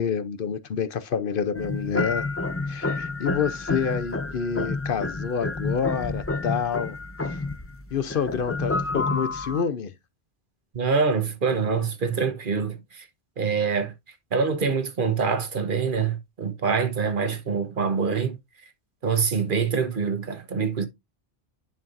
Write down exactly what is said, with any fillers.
eu me dou muito bem com a família da minha mulher. E você aí que casou agora, tal. E o sogrão, tá, ficou com muito ciúme? Não, não ficou não, super tranquilo. É, ela não tem muito contato também, né, com o pai, então é mais com, com a mãe. Então, assim, bem tranquilo, cara. Também